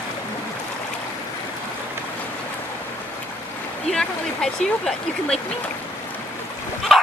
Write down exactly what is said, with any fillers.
You're not gonna let me pet you, but you can lick me?